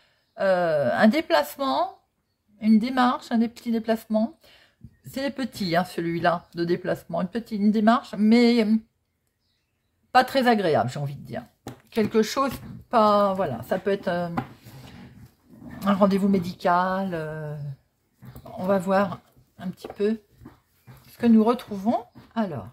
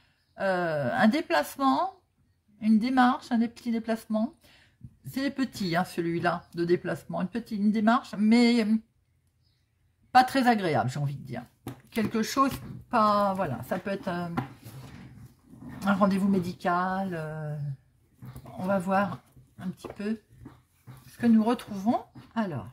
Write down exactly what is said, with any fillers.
Euh, un déplacement, une démarche, un des petits déplacements. C'est petit, hein, celui-là, de déplacement. Une petite une démarche, mais pas très agréable, j'ai envie de dire. Quelque chose, pas... Voilà, ça peut être euh, un rendez-vous médical. Euh, on va voir un petit peu ce que nous retrouvons. Alors,